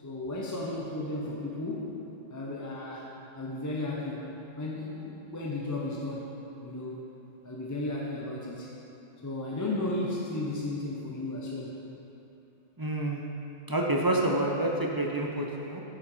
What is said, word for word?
So when solving problem for people, I will uh, I will be very happy when when the job is done. You know, I'll be very happy about it. So I don't know if still the same thing for you as well. Mm. Okay, first of all, that's a great input. You know,